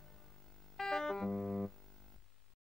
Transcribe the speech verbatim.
(no speech)